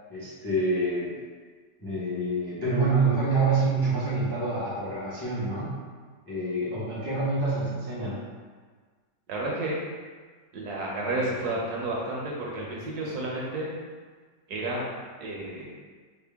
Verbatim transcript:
Este, eh, pero bueno, a lo mejor ya ahora sí mucho más orientado a, a programación, ¿no? Eh, o- ¿qué herramientas les enseñan? La verdad que la carrera se fue adaptando bastante porque al principio solamente era, eh,